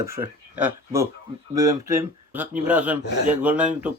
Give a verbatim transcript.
By, byłem w tym ostatnim razem, jak walnąłem to